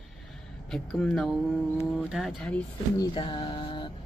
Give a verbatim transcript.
백금 너우 다 잘 있습니다.